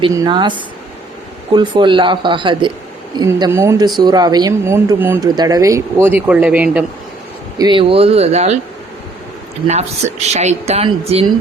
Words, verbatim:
பின்னாஸ், குல்ஃபுல்லாஹ் அஹத் இந்த மூன்று சூறாவையும் மூன்று மூன்று தடவை ஓதிக்கொள்ள வேண்டும். இவை ஓதுவதால் நப்ஸ், ஷைத்தான், ஜின்